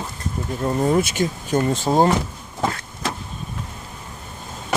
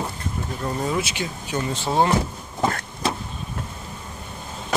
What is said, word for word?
Ровные ручки, темный салон.